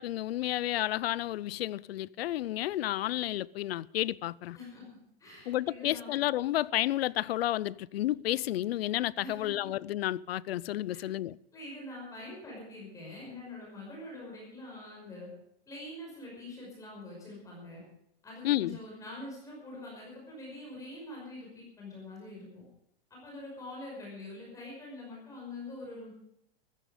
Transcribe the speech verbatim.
நீங்க உண்மையாவே அழகான ஒரு விஷயங்கள் சொல்லியிருக்கீங்க. நான் ஆன்லைன்ல போய் நான் தேடி பார்க்குறேன். உங்கள்ட்ட கண்டிப்பா. பேசினதுலாம் ரொம்ப பயனுள்ள தகவலா வந்துட்டுருக்கு. இன்னும் பேசுங்க. இன்னும் என்னென்ன தகவல்லாம் வருதுன்னு நான் பார்க்குறேன். சொல்லுங்க, சொல்லுங்க. இல்ல இத நான் பயன்படுத்தியிருக்கேன். ஏன்னா என்னோட மகளோட உடைக்கலாம் அந்த பிளெயினா சில டீ ஷர்ட்ஸ்லாம் அவங்க வச்சிருப்பாங்க. அதுல ம். கொஞ்சம் ஒரு நான்கு, அஞ்சு தடவ போடுவாங்க. அதுக்கப்புறம் வெளிய ஒரே மாதிரி ரிப்பீட் பண்ற மாதிரி இருக்கும். அப்ப அதோட காலர்கள்லயோ, இல்ல கைகள்ல மட்டும் அங்கங்க ஒரு ஒரு